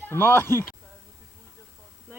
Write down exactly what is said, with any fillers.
No i...